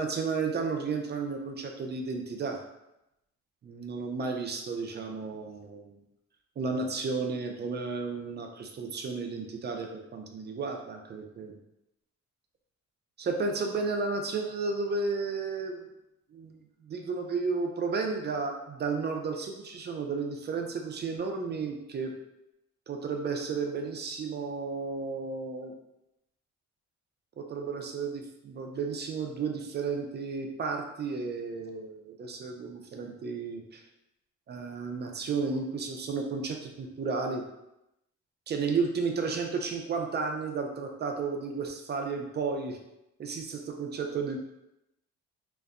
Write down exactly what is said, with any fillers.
La nazionalità non rientra nel mio concetto di identità. Non ho mai visto, diciamo, la nazione come una costruzione identitaria per quanto mi riguarda, anche perché se penso bene alla nazione da dove dicono che io provenga, dal nord al sud ci sono delle differenze così enormi che potrebbe essere benissimo, potrebbero essere dif- benissimo due differenti parti e essere due differenti eh, nazioni, in cui sono concetti culturali che negli ultimi trecentocinquanta anni dal Trattato di Westfalia in poi esiste questo concetto di